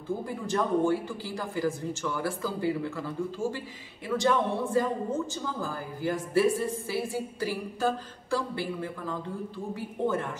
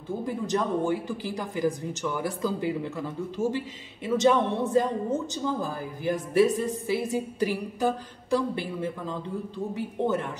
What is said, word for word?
YouTube, no dia oito, quinta-feira, às vinte horas, também no meu canal do YouTube. E no dia onze, a última live, às dezesseis e trinta, também no meu canal do YouTube, horário